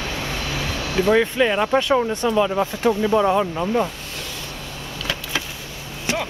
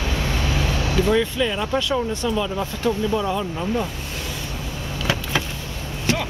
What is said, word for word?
Det var ju flera personer som var det. Varför tog ni bara honom då? Så.